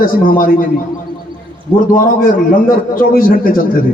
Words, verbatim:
ऐसी महामारी में भी गुरुद्वारों के लंगर चौबीस घंटे चलते थे।